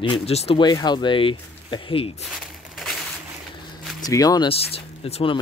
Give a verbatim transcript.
You know, just the way how they behave. To be honest, it's one of my